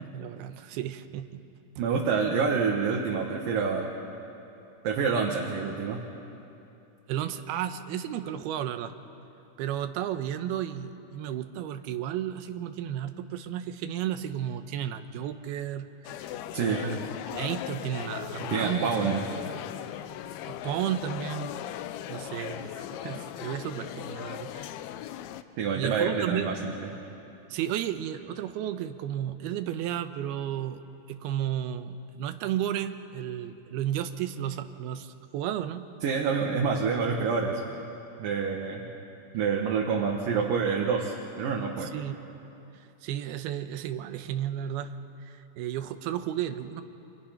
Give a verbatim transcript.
Sí. Me gusta, el- igual el, el último, prefiero, prefiero el once, sí, el último. El once ah, ese nunca lo he jugado, la verdad. Pero he estado viendo y, y me gusta porque igual, así como tienen hartos personajes geniales, así como tienen al Joker, Sí, tienen al Terminator, tienen a tiene el Armando, o sea, Spawn. Spawn también. No sé, se ve súper genial, la verdad. Digo, el Y el tema de juego gameplay también también, pasa, sí. sí, oye, y el otro juego que como es de pelea, pero es como, no es tan gore, el, lo Injustice, los, lo has jugado, ¿no? Sí, es, lo- es más, se ven los peores de, de Mortal Kombat. Sí, lo jugué el dos, el uno no fue. Sí, sí, ese, ese igual es genial, la verdad. Eh, yo ju- solo jugué el uno.